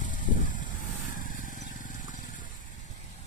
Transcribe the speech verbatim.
(no speech)